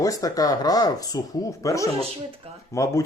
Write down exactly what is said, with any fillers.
Ось така гра в суху, вперше, дуже швидка. Мабуть,